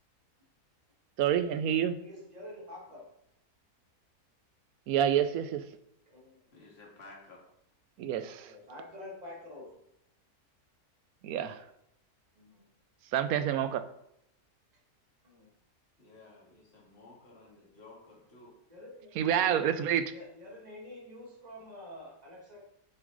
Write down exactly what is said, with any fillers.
Sorry, can hear you. Yeah, yes, yes, yes, He's a packer. yes. Yeah. Sometimes I'm okay. Yeah, he's a mocker and a joker too. Wow, that's great. Hearing any news from uh, Alexa?